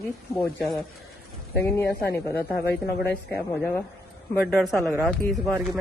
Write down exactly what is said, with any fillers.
बहुत ज़्यादा, लेकिन ये ऐसा नहीं पता था भाई इतना बड़ा स्कैम हो जाएगा। बट डर सा लग रहा कि इस बार की